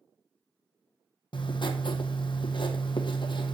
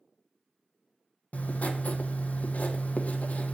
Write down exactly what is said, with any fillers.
(no speech)